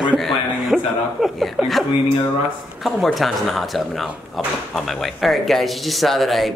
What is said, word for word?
With planning and setup. Yeah. And cleaning of the rust. A couple more times in the hot tub and I'll, I'll be on my way. All right, guys, you just saw that I